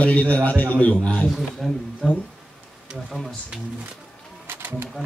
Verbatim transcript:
Kita datang yang lu